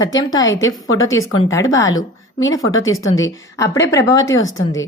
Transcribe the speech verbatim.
సత్యంతో అయితే ఫోటో తీసుకుంటాడు బాలు. మీనా ఫోటో తీస్తుంది. అప్పుడే ప్రభావతి వస్తుంది.